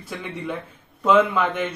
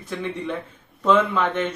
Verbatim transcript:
टीचरने दिलाय, पण माझ्या